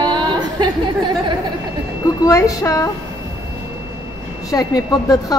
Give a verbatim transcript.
Coucou Aïcha. Je suis avec mes potes de travail.